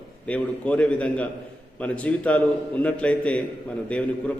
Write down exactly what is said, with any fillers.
దేవుడు కోరే విధంగా మన జీవితాలు ఉన్నట్లయితే మన దేవుని కృప